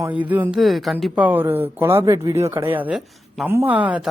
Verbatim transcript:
இது வந்து கண்டிப்பாக ஒரு கொலாபரேட் வீடியோ கிடையாது. நம்ம